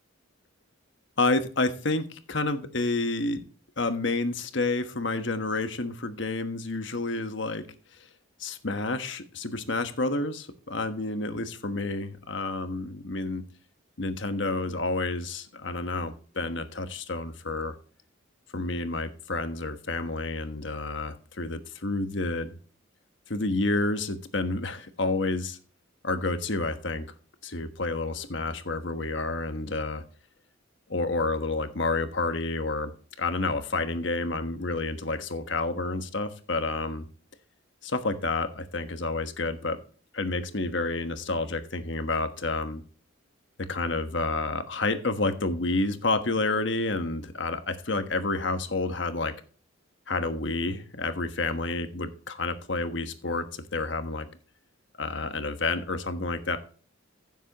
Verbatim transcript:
I I think kind of a a mainstay for my generation for games usually is, like, Smash, Super Smash Brothers. I mean, at least for me, um, I mean, Nintendo has always, I don't know, been a touchstone for for me and my friends or family, and, uh, through the through the through the years, it's been always our go-to, I think, to play a little Smash wherever we are, and, uh or or a little, like, Mario Party, or I don't know, a fighting game. I'm really into, like, Soul Calibur and stuff, but, um, stuff like that I think is always good, but it makes me very nostalgic thinking about, um, the kind of, uh, height of, like, the Wii's popularity, and I I feel like every household had, like had a Wii. Every family would kinda play Wii Sports if they were having, like, uh, an event or something like that.